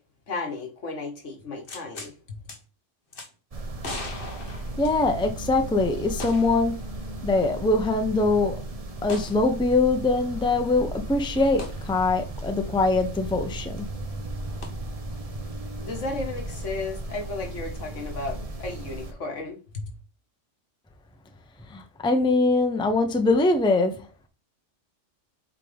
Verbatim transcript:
panic when I take my time. Yeah, exactly. It's someone that will handle a slow build and that will appreciate qui- the quiet devotion. Does that even exist? I feel like you were talking about a unicorn. I mean, I want to believe it.